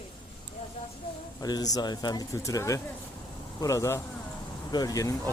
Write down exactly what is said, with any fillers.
Ali Rıza Efendi Kültür Evi. Burada bölgenin